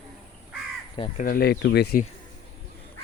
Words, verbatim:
একটা ডালে একটু বেশি